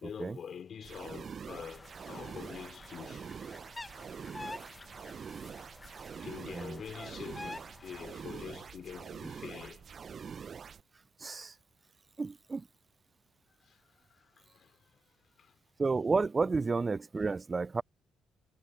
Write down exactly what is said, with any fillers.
You know, Okay. but in this um uh, public schools, if they are already settled, the foreign student will be paying. So what what is your own experience like? How